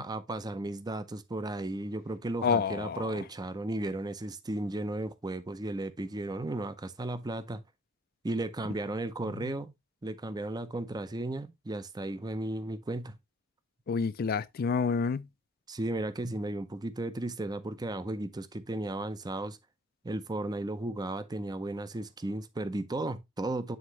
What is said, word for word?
a pasar mis datos por ahí. Yo creo que los hackers Oh, aprovecharon y vieron ese Steam lleno de juegos y el Epic y dijeron, "Uy, no, acá está la plata". Y le cambiaron el correo, le cambiaron la contraseña y hasta ahí fue mi, mi cuenta. uy, qué lástima, weón. Sí, mira que sí me dio un poquito de tristeza porque había jueguitos que tenía avanzados. El Fortnite lo jugaba, tenía buenas skins, perdí todo, todo, todo.